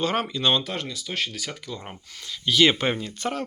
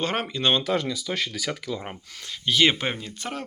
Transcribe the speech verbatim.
кілограм і навантаження сто шістдесят кілограм. Є певні царапини,